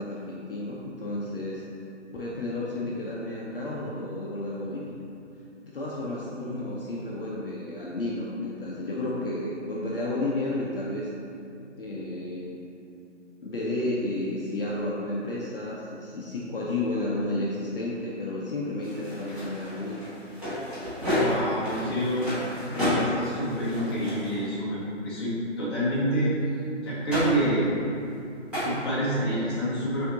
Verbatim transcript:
transmitimos. Entonces, voy a tener la opción de quedarme acá o, o de volver a Bolivia. De todas formas, uno siempre vuelve al nido. Entonces, yo creo que volveré a Bolivia y tal vez eh, veré eh, si abro alguna empresa, si, si, si coadyuvo en alguna ya existente, pero siempre me ha interesado volver a Bolivia. Wow, en serio, me estás súper increíble eso. me- Estoy totalmente, o sea, creo que tus padres estarían, están súper